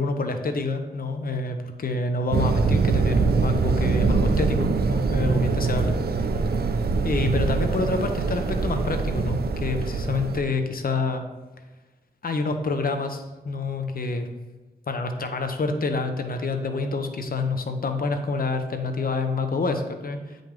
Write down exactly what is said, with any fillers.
Uno por la estética, ¿no? Eh, porque no vamos a mentir que tener algo que es algo estético es algo bien deseable. Y, pero también por otra parte está el aspecto más práctico, ¿no? Que precisamente quizá hay unos programas, ¿no? Que para nuestra mala suerte las alternativas de Windows quizás no son tan buenas como las alternativas en macOS, ¿cachai?